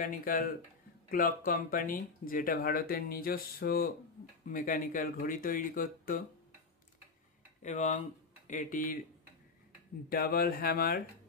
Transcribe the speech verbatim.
mechanical clock company, যেটা ভারতের নিজস্ব মেকানিক্যাল ঘড়ি তৈরি করত, এবং এটির ডাবল হ্যামার